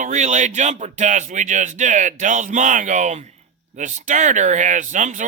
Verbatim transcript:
relay jumper test we just did tells Mongo the starter has some sort